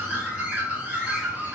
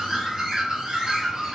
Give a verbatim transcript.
(no speech)